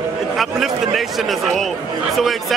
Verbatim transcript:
uplift the nation as a whole. So we're excited.